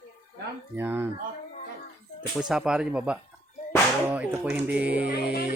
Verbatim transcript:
Yan. Ito po sa parin yung baba. Pero ito po hindi